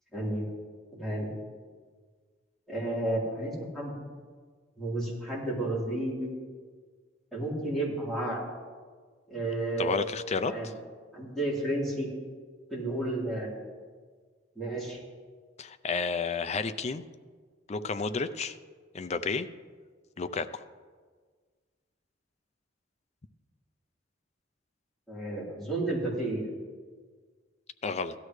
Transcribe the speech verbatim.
يعني يعني آه عايز محمد. هو مش حد برازيلي. ممكن يبقى مع طب أقول لك آه مش اختيارات. عارف. حد فرنسي. ممكن نقول آه ماشي. آه هاري كين، لوكا مودريتش، امبابي، لوكاكو. آه أظن مبابي يعني. غلط.